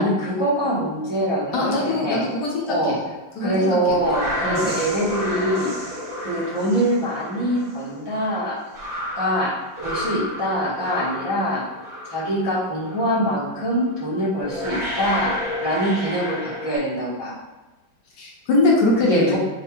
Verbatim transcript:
나는 그거가 문제라는 아 나도 생각을 나도 해. 그거 어 생각해. 그거 생각해. 그래서 그래서 얘네들이 그 '돈을 많이 번다.'가 될 수 있다.'가 아니라 '자기가 공부한 만큼 돈을 벌 수 있다.'라는 개념으로 바뀌어야 된다고 봐. 근데 그렇게 돼도